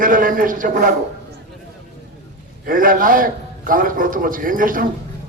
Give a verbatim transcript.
ఏం చేసి చెప్పు నాకు. ఏదైనా కాంగ్రెస్ ప్రభుత్వం వచ్చి ఏం చేసినాం?